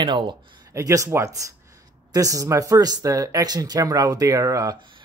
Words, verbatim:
channel. And guess what? This is my first uh, action camera out there. Uh,